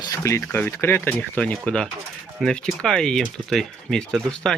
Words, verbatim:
Клітка відкрита, ніхто нікуди не втікає, їм тут місце достатньо.